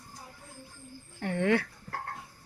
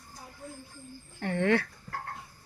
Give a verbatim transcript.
เออ